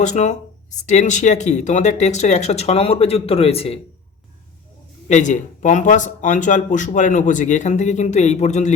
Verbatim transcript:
প্রশ্ন স্টেনশিয়া কি? তোমাদের টেক্সটের একশো ছ নম্বর পেজে উত্তর রয়েছে। এই যে পম্পাস অঞ্চল পশুপালন উপযোগী, এখান থেকে কিন্তু এই পর্যন্ত